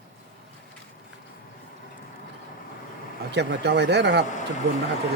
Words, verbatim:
เอาแคปหน้าจอไว้เด้อนะครับชุดบนนะครับ